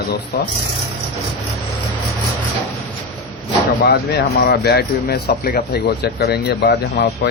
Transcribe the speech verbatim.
दोस्तों उसके बाद में हमारा बैटरी में सप्लाई का था वो चेक करेंगे। बाद में हमारा